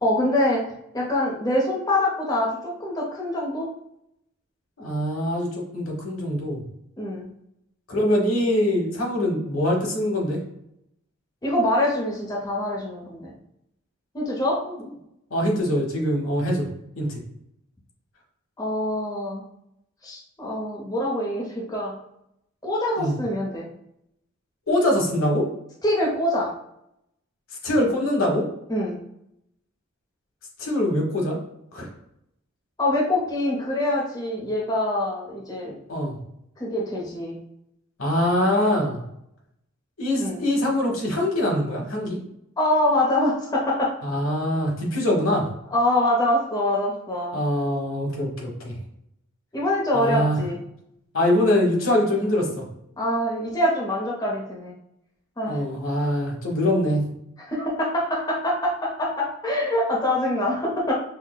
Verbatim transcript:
어, 근데 약간 내 손바닥보다 아주 조금 더 큰 정도? 아, 아주 조금 더 큰 정도. 음. 그러면 이 사물은 뭐 할 때 쓰는 건데? 이거 말해주면 진짜 다 말해주는 건데. 힌트 줘? 아, 힌트 줘. 지금, 어, 해줘. 힌트. 어, 어, 뭐라고 얘기해야 될까? 꽂아서 음. 쓰면 돼. 꽂아서 쓴다고? 스틱을 꽂아. 스틱을 꽂는다고? 응. 스틱을 왜 꽂아? 아, 왜 꽂긴? 그래야지 얘가 이제 어. 그게 되지. 아, 이, 응. 이 사물 혹시 향기 나는 거야? 향기? 어, 맞아, 맞아. 아, 디퓨저구나. 어, 맞았어, 맞았어. 어, 오케이, 오케이, 오케이. 이번엔 좀 아, 어려웠지. 아, 이번에는 유추하기 좀 힘들었어. 아, 이제야 좀 만족감이 드네. 아, 어, 아, 좀 늘었네. 아 짜증나.